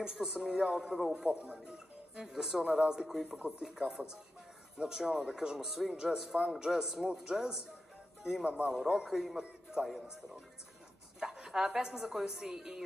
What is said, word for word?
što sam i ja odgledao u pop maniru, gde se ona razlikuje ipak od tih kafanskih. Znači ono, da kažemo, swing jazz, funk jazz, smooth jazz, ima malo roka i ima ta jedna starogradska. Da, pesma za koju si i